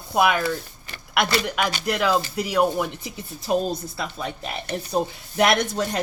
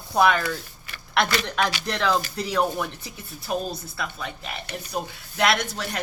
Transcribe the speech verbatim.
acquired. I did I did a video on the tickets and tolls and stuff like that, and so that is what has